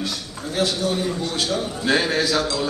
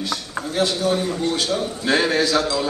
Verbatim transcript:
Heb jij ze nou niet gehoord? Nee, nee, ze had nou